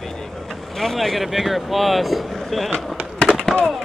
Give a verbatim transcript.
Normally I get a bigger applause. Oh.